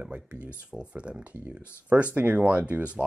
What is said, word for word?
that might be useful for them to use. First thing you want to do is log